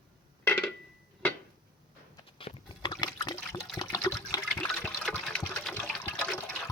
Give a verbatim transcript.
(no speech)